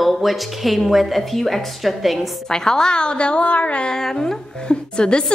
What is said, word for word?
which came with a few extra things. Say hello to Lauren. So this is